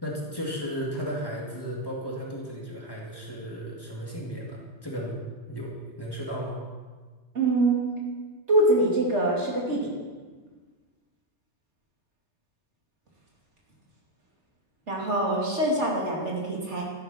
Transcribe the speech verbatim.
那就是他的孩子，包括他肚子里这个孩子是什么性别呢？这个有能知道吗？嗯，肚子里这个是个弟弟，然后剩下的两个你可以猜。